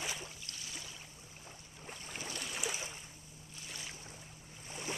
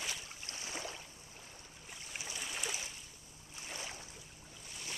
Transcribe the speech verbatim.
(no speech)